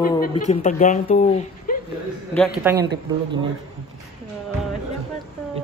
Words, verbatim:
bikin tegang tuh. Enggak, kita ngintip dulu gini. Oh, siapa tuh?